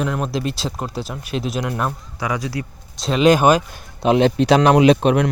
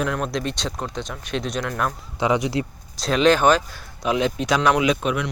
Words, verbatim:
দুজনের মধ্যে বিচ্ছেদ করতে চান সেই দুজনের নাম। তারা যদি ছেলে হয় তাহলে পিতার নাম উল্লেখ করবেন,